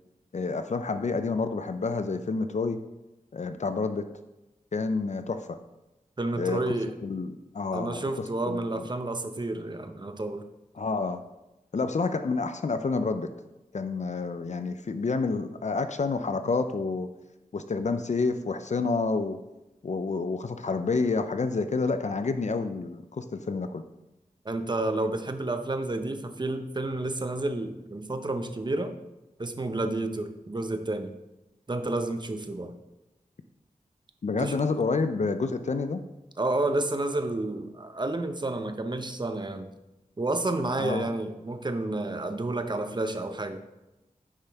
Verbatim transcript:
آه، افلام حربيه قديمه برضو بحبها زي فيلم تروي، آه، بتاع براد بيت. كان آه، تحفه. فيلم آه، قصه تروي ال... انا اه شفته، قصه اه من ال... الافلام الاساطير يعني يعتبر. اه لا بصراحه كان من احسن افلام براد بيت. كان آه، يعني في بيعمل اكشن وحركات و... واستخدام سيف وحصنه و... و... وخطط حربيه وحاجات زي كده. لا كان عاجبني قوي قصه الفيلم ده كله. انت لو بتحب الافلام زي دي، ففي فيلم لسه نازل من فتره مش كبيره اسمه جلاديتور الجزء الثاني، ده انت لازم تشوفه بقى. انت بجد نازل شفت؟ قريب الجزء الثاني ده؟ اه اه لسه نازل، اقل من سنه، ما كملش سنه يعني. هو اصلا معايا اه يعني، ممكن اديهولك على فلاش او حاجه.